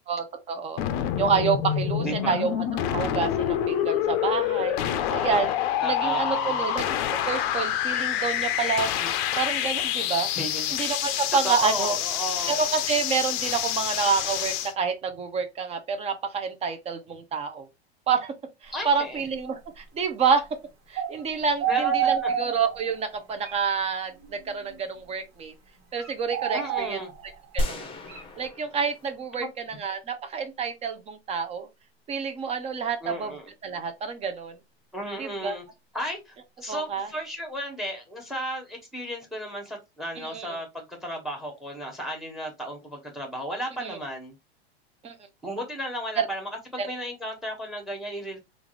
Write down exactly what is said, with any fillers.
Oo, totoo. Yung ayaw 'Di pakilusin, ba? ayaw man lang pahugasin ng pinggan sa bahay. Ayan, naging ano tuloy, Oo. naging super spoiled, feeling down niya palagi, parang gano'n, 'di ba? Feeling Hindi naman sa totoo, pang-aano, pero oo. kasi meron din akong mga nakaka-work na kahit nagwo-work ka nga, pero napaka-entitled mong tao. Parang parang Puwede. feeling mo 'di ba? Hindi lang Pero hindi lang siguro ako yung nakapa naka nagkaroon ng gano'ng workmate, pero siguro ikaw na-experience Mm. mo rin yung gano'n. Like yung kahit nagwo-work ka na nga, napaka-entitled mong tao, feeling mo ano, lahat above ka Mm. sa lahat, parang gano'n. 'Di ba? Mm. Ay, so Nakakaloka. for sure well hindi, sa experience ko naman sa ano, Mm. sa pagtatrabaho ko na sa anim na taon kong pagtatrabaho, wala pa Mm. naman. Mm. Buti na lang wala Per pa naman kasi 'pag per may na-encounter ako na ganyan ire